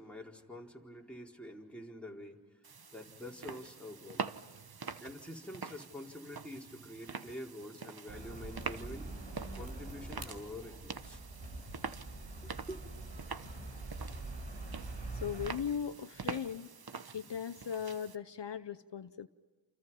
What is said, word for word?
My responsibility is to engage in the way that best serves our goal. And the system's responsibility is to create clear goals and value my genuine contribution however it looks. So when you frame it as uh, the shared responsibility,